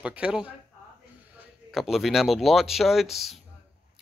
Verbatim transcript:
a kettle, a couple of enamelled light shades,